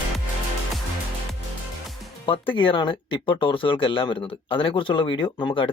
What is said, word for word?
പത്ത് ഗിയറാണ് ടിപ്പർ ടോർസുകൾക്കെല്ലാം വരുന്നത്. അതിനെക്കുറിച്ചുള്ള വീഡിയോ നമുക്ക് അടുത്ത